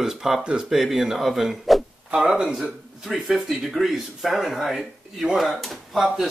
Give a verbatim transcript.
Is pop this baby in the oven. Our oven's at three hundred fifty degrees Fahrenheit. You want to pop this